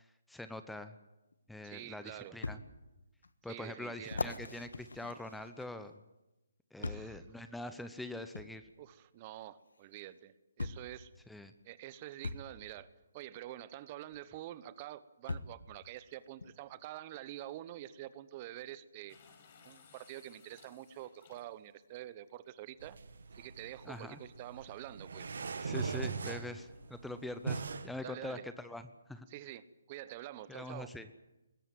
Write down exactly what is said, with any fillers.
se nota eh, Sí, la claro. disciplina. Pues, Sí, por ejemplo, la disciplina que definitivamente. tiene Cristiano Ronaldo eh, no es nada sencilla de seguir. Uf, no, olvídate. Eso es, Sí, e- eso es digno de admirar. Oye, pero bueno, tanto hablando de fútbol, acá van, bueno, acá ya estoy a punto, estamos, acá dan la Liga uno y estoy a punto de ver este un partido que me interesa mucho que juega Universidad de Deportes ahorita. Así que te dejo, cualquier ajá. cosita vamos hablando, pues. Sí, sí, bebés, no te lo pierdas. Ya me Dale, contarás qué dale. tal va. Sí, sí, sí. Cuídate, hablamos. Chao, Quedamos así. chao.